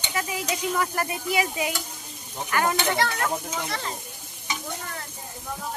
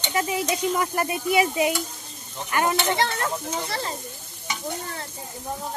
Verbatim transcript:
এটা দেই, বেশি মশলা দেই, পেঁয়াজ দেই আর অন্য